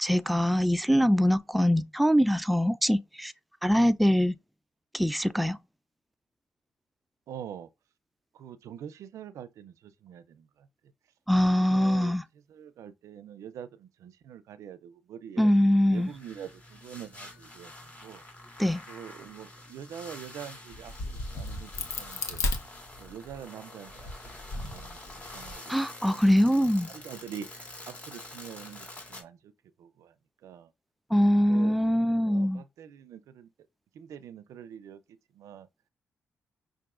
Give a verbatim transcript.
제가 이슬람 문화권이 처음이라서 혹시 알아야 될 게 있을까요? 어, 그 종교 시설 갈 때는 조심해야 되는 것 같아. 종교 아, 시설 갈 때는 여자들은 전신을 가려야 되고 머리에 음, 외국인이라도 두번은 하고 이래야 되고 네. 그 뭐 여자가 여자한테 이제 앞으로 가는 건 괜찮은데 뭐 여자가 남자한테 앞으로 가는 건 이상하고 아, 그래요? 남자들이 앞으로 지나오는 것도 좀 안 좋게 보고 하니까 어, 뭐 어, 박 대리는 그런 김 대리는 그럴 일이 없겠지만